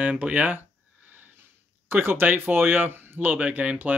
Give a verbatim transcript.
Um, but yeah, quick update for you, a little bit of gameplay.